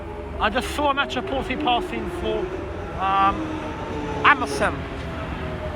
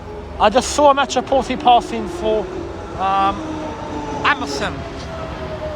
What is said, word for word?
I just saw Metro Porty passing for um, Amazon.